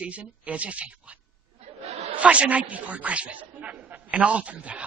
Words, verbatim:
season is a safe one. Twas the night before Christmas, and all through the house